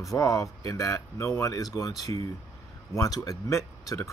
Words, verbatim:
involved in that no one is going to want to admit to the